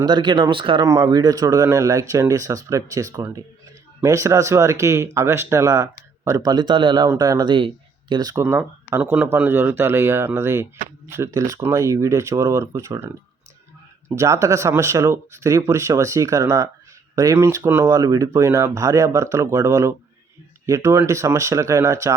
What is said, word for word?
అందరికీ నమస్కారం. మా వీడియో చూడగానే లైక్ చేయండి, సబ్స్క్రైబ్ చేసుకోండి. మేషరాశి వారికి ఆగస్ట్ నెల మరి ఫలితాలు ఎలా ఉంటాయన్నది తెలుసుకుందాం. అనుకున్న పనులు జరుగుతాయా అన్నది తెలుసుకుందాం. ఈ వీడియో చివరి వరకు చూడండి. జాతక సమస్యలు, స్త్రీ పురుష వశీకరణ, ప్రేమించుకున్న వాళ్ళు విడిపోయిన, భార్యాభర్తల గొడవలు, ఎటువంటి సమస్యలకైనా